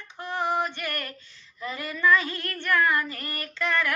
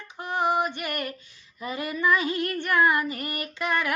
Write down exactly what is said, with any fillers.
खोजे, अरे नहीं जाने कर